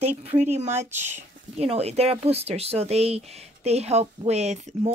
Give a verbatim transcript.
they pretty much, you know, they're a booster, so they they help with more